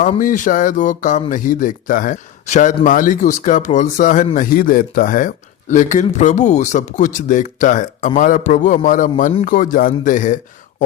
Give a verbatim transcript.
स्वामी शायद वो काम नहीं देखता है, शायद मालिक उसका प्रोत्साहन नहीं देता है, लेकिन प्रभु सब कुछ देखता है। हमारा प्रभु हमारा मन को जानते हैं